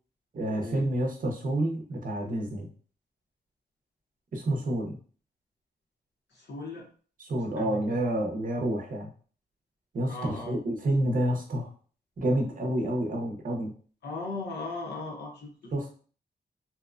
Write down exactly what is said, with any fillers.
آه، فيلم يا اسطى سول بتاع ديزني. اسمه سول. سول. سول اه اللي سول. هي اللي هي روح يعني. يا اه اسطى الف- اه الفيلم ده يا اسطى جامد قوي قوي قوي قوي. اه اه اه اه شفته شفته.